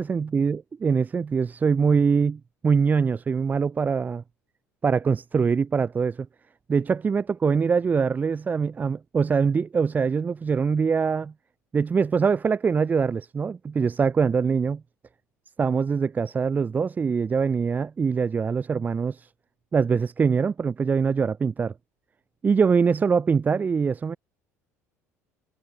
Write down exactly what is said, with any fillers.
sentido, en ese sentido sí soy muy, muy ñoño, soy muy malo para, para construir y para todo eso. De hecho, aquí me tocó venir a ayudarles a mi, a- o sea, un di- o sea, ellos me pusieron un día, de hecho, mi esposa fue la que vino a ayudarles, ¿no? Porque yo estaba cuidando al niño. Estábamos desde casa los dos y ella venía y le ayudaba a los hermanos las veces que vinieron. Por ejemplo, ella vino a ayudar a pintar. Y yo me vine solo a pintar y eso